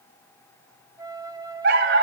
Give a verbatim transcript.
(no speech)